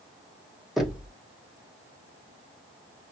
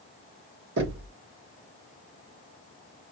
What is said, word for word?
(no speech)